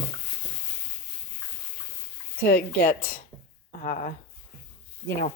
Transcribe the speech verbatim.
to get, uh, you know,